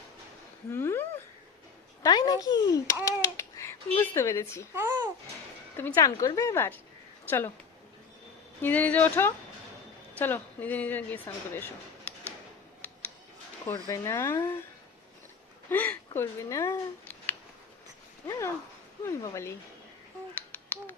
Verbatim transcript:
হুম, তাই নাকি? বুঝতে পেরেছি। তুমি চান করবে এবার? চলো নিজে নিজে ওঠো, চলো নিজে নিজে গিয়ে স্নান করে এসো। করবে না, করবে না বাবালি।